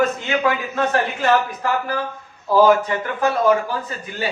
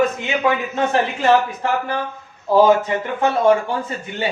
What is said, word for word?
बस ये पॉइंट इतना सा लिख ले आप, स्थापना और क्षेत्रफल और कौन से जिले